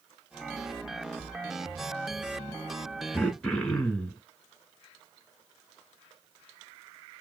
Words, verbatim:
(no speech)